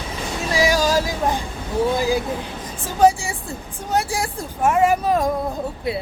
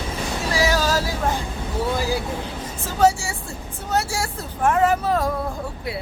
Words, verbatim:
Olúwa òye gbé súnmọ́ Jésù súnmọ́ Jésù faramọ́ òpè.